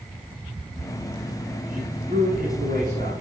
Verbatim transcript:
Guru is the way to